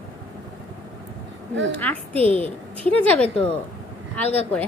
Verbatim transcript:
আস্তে ছিঁড়ে যাবে তো, আলগা করে।